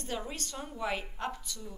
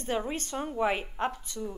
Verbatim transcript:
The reason why up to